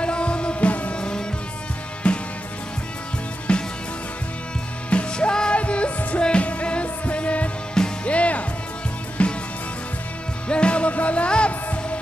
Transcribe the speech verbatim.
on the grounds. Try this trick and spin it, yeah. You have a collapse.